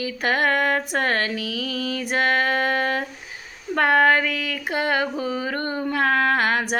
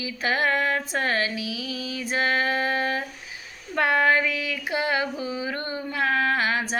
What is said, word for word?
इतच निज भाविक गुरु माझा